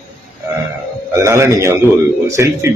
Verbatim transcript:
அதனால நீங்க வந்து ஒரு ஒரு செல்ஃபி